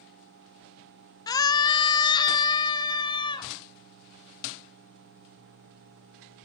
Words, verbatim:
(no speech)